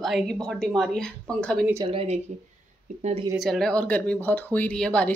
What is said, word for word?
आएगी, बहुत डिम आ रही है। पंखा भी नहीं चल रहा है, देखिए इतना धीरे चल रहा है और गर्मी बहुत हो ही रही है। बारिश